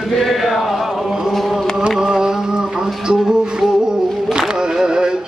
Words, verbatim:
عطوف